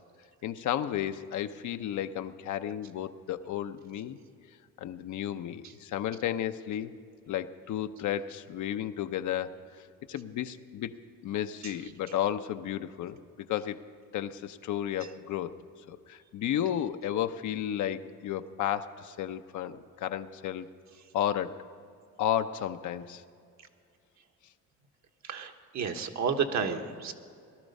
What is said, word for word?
In some ways I feel like I'm carrying both the old me and the new me simultaneously, like two threads weaving together. It's a bit, bit messy but also beautiful because it tells a story of growth. So do you ever feel like your past self and current self are at odds sometimes? Yes, all the times.